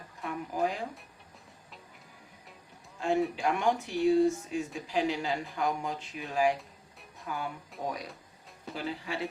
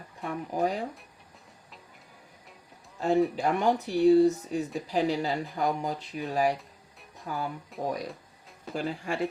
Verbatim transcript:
palm oil, and the amount to use is depending on how much you like palm oil. I'm going to add it